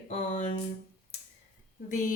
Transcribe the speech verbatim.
on the